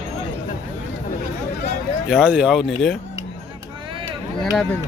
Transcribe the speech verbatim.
యాది ఆవు నీది